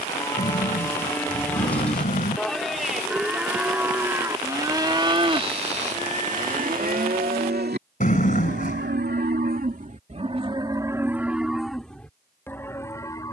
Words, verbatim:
(no speech)